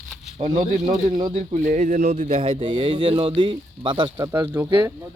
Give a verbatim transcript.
ও নদীর নদীর নদীর কুলে এই যে নদী দেখাই দেয়, এই যে নদী, বাতাস টাতাস ঢোকে।